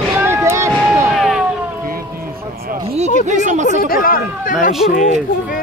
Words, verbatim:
Niye ki questa ammazzato qualcuno? Ma è sceso.